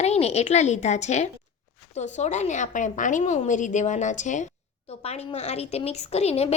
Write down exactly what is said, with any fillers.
રહીને એટલા લીધા છે। તો સોડાને આપણે પાણીમાં ઉમેરી દેવાના છે। તો પાણીમાં આ રીતે મિક્સ કરીને